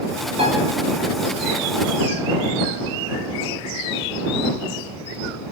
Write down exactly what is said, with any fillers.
(no speech)